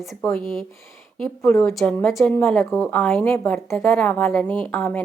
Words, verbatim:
కలిసిపోయి ఇప్పుడు జన్మజన్మలకు ఆయనే భర్తగా రావాలని ఆమె